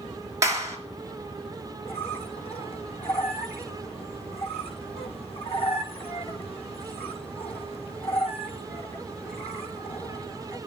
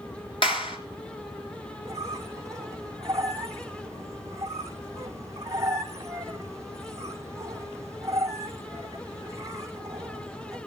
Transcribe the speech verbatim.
(no speech)